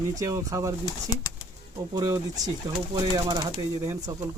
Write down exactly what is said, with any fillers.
নিচেও খাবার দিচ্ছি, ওপরেও দিচ্ছি। তো ওপরে আমার হাতে যে দেখেন সকল